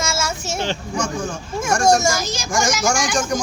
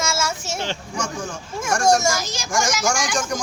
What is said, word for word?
घरांचल के